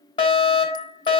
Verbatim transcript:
(no speech)